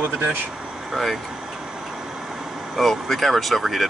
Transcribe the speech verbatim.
with the dish? Craig. Oh, the camera just overheated.